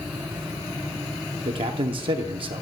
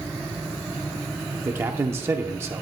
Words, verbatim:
The captain steadied himself.